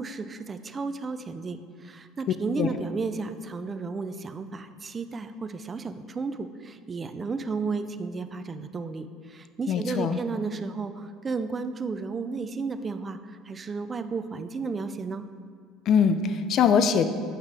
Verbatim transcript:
故事是在悄悄前进。那平静的表面下藏着人物的想法、期待或者小小的冲突，也能成为情节发展的动力。你写这类没错。片段的时候，更关注人物内心的变化，还是外部环境的描写呢？嗯，像我写